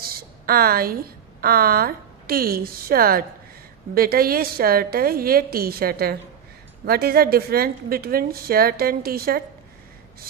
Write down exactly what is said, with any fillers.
H I R T, shirt. बेटा ये shirt है, ये टी शर्ट है। What is the difference between shirt and T shirt?